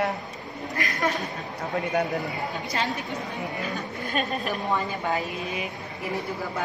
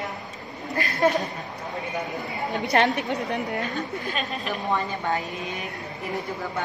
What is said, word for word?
Apa di tante? Lebih cantik pasti tante. Semuanya baik, ini juga baik.